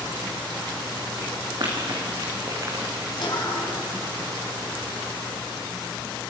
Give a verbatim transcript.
(no speech)